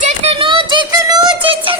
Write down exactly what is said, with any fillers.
Cicunu, cicunu, cicunu.